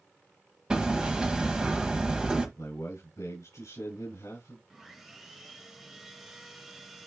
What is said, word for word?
My wife begs to send him half of